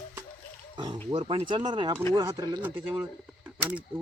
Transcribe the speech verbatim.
वर पाणी चढणार नाही, आपण वर हातरलं ना त्याच्यामुळं पाणी